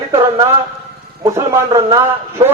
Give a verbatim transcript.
ರೈತರನ್ನ ಮುಸಲ್ಮಾನರನ್ನ